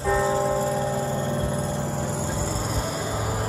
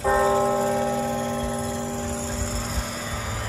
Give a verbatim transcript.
(no speech)